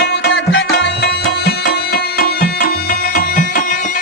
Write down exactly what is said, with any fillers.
(no speech)